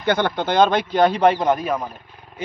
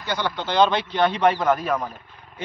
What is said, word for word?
कैसा लगता था यार भाई, क्या ही बाइक बना दी यामाहा ने।